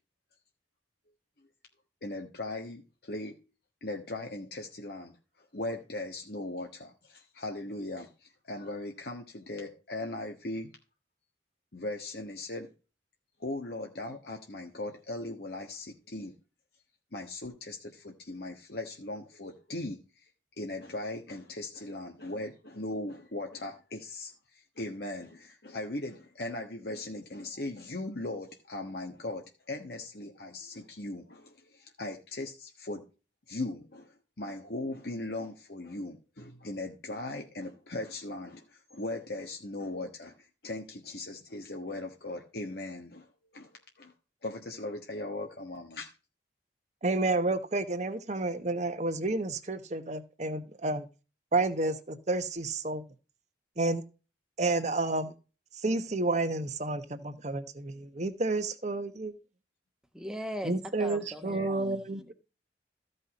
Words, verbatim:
in a dry play, in a dry and thirsty land where there is no water. Hallelujah. And when we come to the N I V version, it said, O Lord, thou art my God, early will I seek thee. My soul tested for thee, my flesh longed for thee in a dry and thirsty land where no water is. Amen. I read the N I V version again. It says, You, Lord, are my God. Earnestly I seek you. I thirst for you. My whole being long for you in a dry and parched land where there is no water. Thank you, Jesus. This is the word of God. Amen. Prophetess Loretta, you're welcome, Mama. Amen. Real quick, and every time I, when I was reading the scripture that and uh, writing this, the thirsty soul, and and um, C C Winans song kept on coming to me. We thirst for you. We Yes, I thought of thirst the for song. you.